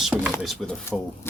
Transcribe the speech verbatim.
swing at this with a full